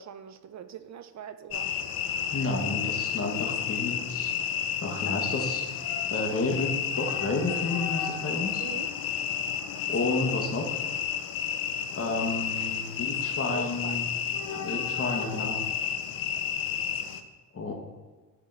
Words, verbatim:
schon eine Spezialität in der Schweiz? Oder? Nein, das ist einfach wie, ach, wie heißt das? Äh, Rebe, doch, Rebefilm heißt das bei uns. Und was noch? Ähm, Wildschwein, Wildschwein, genau. Oh.